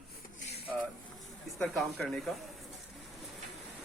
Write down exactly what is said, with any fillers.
इस पर काम करने का।